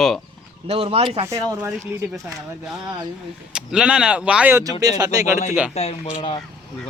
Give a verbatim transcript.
இந்த ஒரு மாதிரி சட்டையெல்லாம் ஒரு மாதிரி கிளீட்டி பேசுறாங்க. இல்லைண்ணா வாயை வச்சு அப்படியே சட்டையை கடிச்சுக்க.